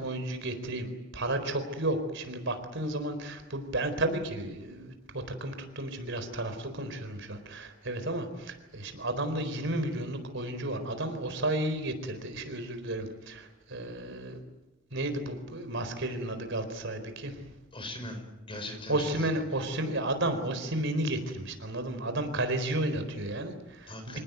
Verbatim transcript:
oyuncu getireyim. Para çok yok. Şimdi baktığın zaman bu, ben tabii ki o takımı tuttuğum için biraz taraflı konuşuyorum şu an. Evet ama şimdi adamda yirmi milyonluk oyuncu var. Adam Osayi'yi getirdi. Şey, özür dilerim. Ee, neydi bu maskelinin adı Galatasaray'daki? Osimhen. Gerçekten. Osimhen, Osim, adam Osimhen'i getirmiş. Anladın mı? Adam kaleci oynatıyor yani.